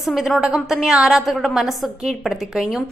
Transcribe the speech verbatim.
ഇതിനോടകം തന്നെ ആരാധകരുടെ മനസ്സ് കീഴ്പ്പെടുത്തി കഴിഞ്ഞു.